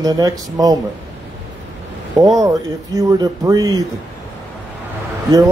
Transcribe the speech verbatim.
the next moment. Or if you were to breathe your